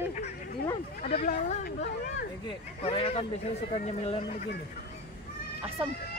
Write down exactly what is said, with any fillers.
Dilan, ada belalang, belalang. Korea kan biasanya suka nyemilan begini. Asam.